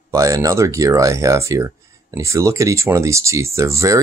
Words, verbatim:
by another gear I have here. And if you look at each one of these teeth, they're very